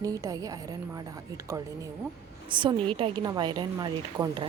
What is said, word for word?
ನೀಟಾಗಿ ಐರನ್ ಮಾಡಿ ಇಟ್ಕೊಳ್ಳಿ ನೀವು. ಸೊ ನೀಟಾಗಿ ನಾವು ಐರನ್ ಮಾಡಿ ಇಟ್ಕೊಂಡ್ರೆ